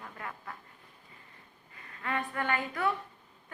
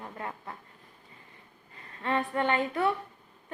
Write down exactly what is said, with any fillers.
berapa. Nah setelah itu